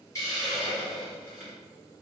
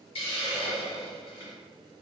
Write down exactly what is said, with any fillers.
(no speech)